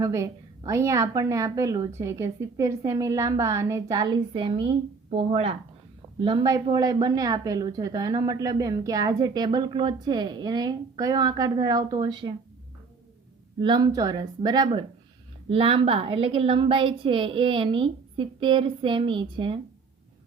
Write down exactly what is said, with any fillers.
હવે અહીંયા આપણને આપેલું છે કે સિત્તેર સેમી લાંબા અને ચાલીસ સેમી પહોળા, લંબાઈ પહોળાઈ બંને આપેલું છે. તો એનો મતલબ એમ કે આ જે ટેબલ ક્લોથ છે એને કયો આકાર ધરાવતો હશે? લંબચોરસ. બરાબર. લાંબા એટલે કે લંબાઈ છે એ એની સિત્તેર સેમી છે